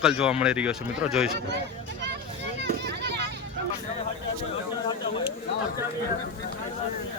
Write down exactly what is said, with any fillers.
કલ જોવા મળી રહ્યો છે મિત્રો, જોઈ શકો.